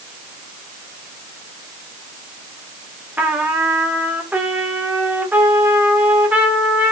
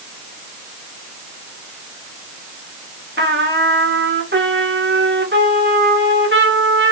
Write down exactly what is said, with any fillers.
(no speech)